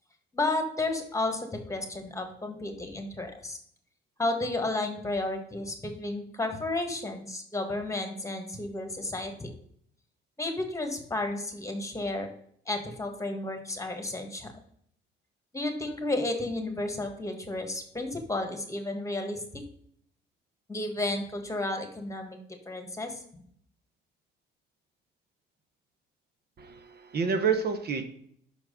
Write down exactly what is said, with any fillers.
But there's also the question of competing interests. How do you align priorities between corporations, governments, and civil society? Maybe transparency and shared ethical frameworks are essential. Do you think creating universal futurist principle is even realistic given cultural economic differences? Universal